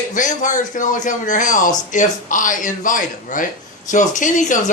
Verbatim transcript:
Vampires can only come in your house if I invite them, right? So if Kenny comes